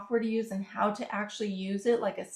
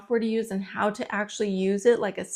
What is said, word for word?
software to use and how to actually use it, like a